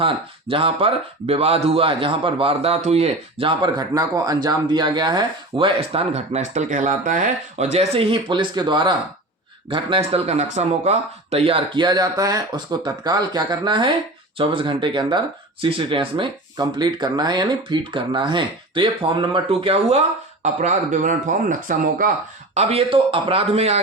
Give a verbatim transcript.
जहां पर विवाद हुआ है, जहां पर वारदात हुई है, जहां पर घटना को अंजाम दिया गया है, वह स्थान घटनास्थल कहलाता है। और जैसे ही पुलिस के द्वारा घटनास्थल का नक्शा मौका तैयार किया जाता है, उसको तत्काल क्या करना है, चौबीस घंटे के अंदर सीसीटीएस में कंप्लीट करना है, यानी फीड करना है। तो ये फॉर्म नंबर टू क्या हुआ, अपराध विवरण फॉर्म नक्शा मौका। अब ये तो अपराध में आ